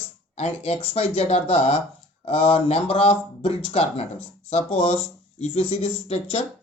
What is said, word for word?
and X Y Z are the uh, number of bridge coordinates. Suppose if you see this structure,